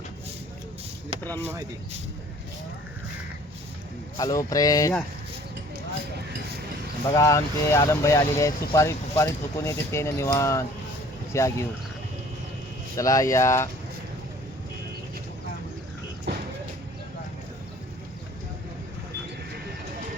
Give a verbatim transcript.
मित्रांनो आहे ते. हॅलो फ्रेंड, बघा आमचे आलम भाई आलेले आहेत. सुपारी सुपारी थुकून येते ते निवांत चहा घेऊ. चला या.